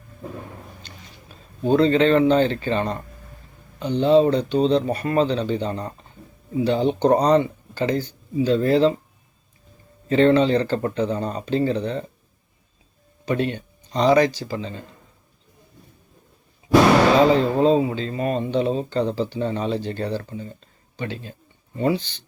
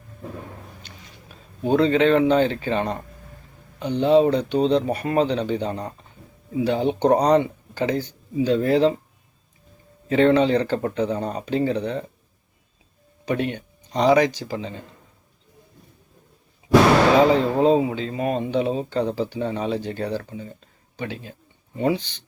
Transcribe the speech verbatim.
ஒரு இறைவன் தான் இருக்கிறானா? அல்லாஹ்வோட தூதர் முஹம்மது நபி தானா? இந்த அல் குர்ஆன் கடைசி இந்த வேதம் இறைவனால் இறக்கப்பட்டதானா அப்படிங்கிறத படிங்க, ஆராய்ச்சி பண்ணுங்கள். உங்களால் எவ்வளோ முடியுமோ அந்த அளவுக்கு அதை பற்றின நாலேஜை கேதர் பண்ணுங்கள், படிங்க. ஒன்ஸ்